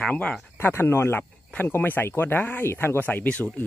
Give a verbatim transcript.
ถามว่าถ้าท่านนอนหลับท่านก็ไม่ใส่ก็ได้ท่านก็ใส่ไปสูตรอื่น